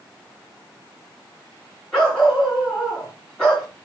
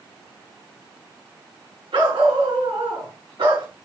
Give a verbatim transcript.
(no speech)